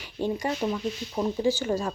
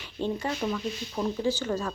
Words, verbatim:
Inca তোমাকে কি phone করেছিল?